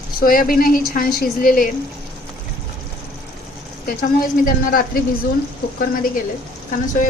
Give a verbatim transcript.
सोयाबीनही छान शिजलेले आहेत, त्याच्यामुळेच मी त्यांना रात्री भिजवून कुकरमध्ये केले, कारण सोयाबीन